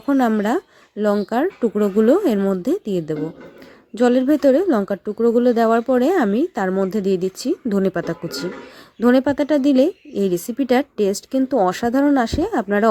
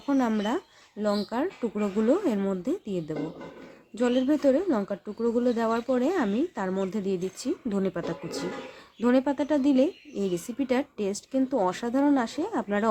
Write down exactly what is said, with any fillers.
এখন আমরা লঙ্কার টুকরোগুলো এর মধ্যে দিয়ে দেব। জলের ভেতরে লঙ্কার টুকরোগুলো দেওয়ার পরে আমি তার মধ্যে দিয়ে দিচ্ছি ধনেপাতা কুচি। ধনেপাতাটা দিলে এই রেসিপিটার টেস্ট কিন্তু অসাধারণ আসে। আপনারা